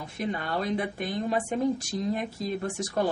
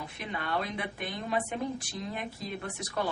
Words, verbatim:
No final ainda tem uma sementinha que vocês colocam.